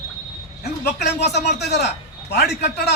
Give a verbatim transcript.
ಹೆಂಗ್ ಮಕ್ಕಳು ಹೆಂಗ್ ಮೋಸ ಮಾಡ್ತಾ ಇದಾರ. ಬಾಡಿ ಕಟ್ಟಡ